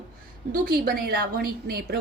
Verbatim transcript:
દુઃખી બનેલા વણિકને